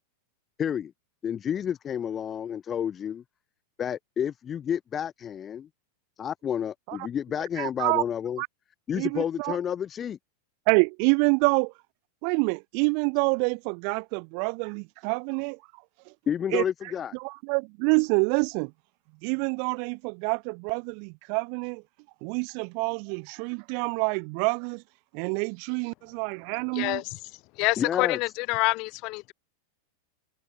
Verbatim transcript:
period. Then Jesus came along and told you that if you get backhand, I wanna, if you get backhand by one of them, you're supposed to turn the other cheek. Hey, even though, wait a minute, even though they forgot the brotherly covenant, even though they forgot, listen, listen, even though they forgot the brotherly covenant, we supposed to treat them like brothers, and they treat us like animals. Yes, yes, according to yes. Deuteronomy twenty-three.